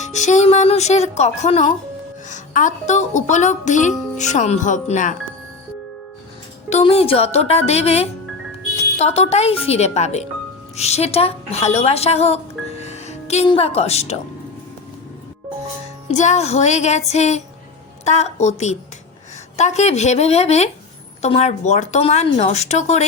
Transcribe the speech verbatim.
সেই মানুষের কখনো আত্ম উপলব্ধি সম্ভব না। তুমি যতটা দেবে ততটাই ফিরে পাবে, সেটা ভালোবাসা হোক কিংবা কষ্ট। যা হয়ে গেছে তা অতীত, তাকে ভেবে ভেবে তোমার বর্তমান নষ্ট করে